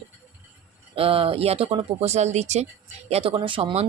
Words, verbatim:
ইয়া তো কোনো প্রপোজাল দিচ্ছে, ইয়া তো কোনো সম্মান